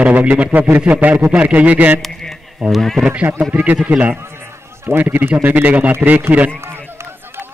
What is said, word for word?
और अब अगली मरतबा फिर से अंपायर को पार किया ये गेंद और यहाँ पर रक्षात्मक तरीके से खेला, पॉइंट की दिशा में मिलेगा मात्र एक ही रन।